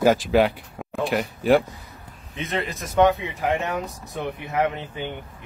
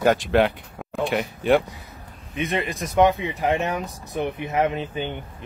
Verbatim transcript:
Got you back. Okay. Oh. Yep. These are. It's a spot for your tie downs. So if you have anything.